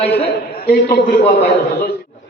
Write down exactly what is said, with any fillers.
এই তকবীর কোয়া বাইরে